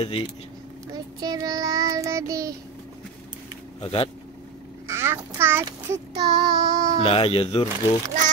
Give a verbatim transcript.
Di. Keciladi. Akat. Akat itu. La yadurru.